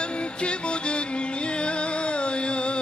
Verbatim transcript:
ki bu dünya